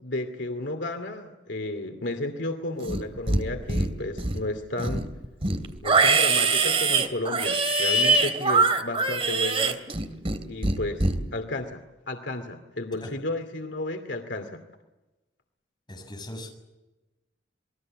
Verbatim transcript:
de que uno gana, eh, me he sentido cómodo. La economía aquí, pues, no es tan, es tan dramática como en Colombia. Realmente sí es bastante buena y pues alcanza, alcanza. El bolsillo ahí sí uno ve que alcanza. Es que eso es,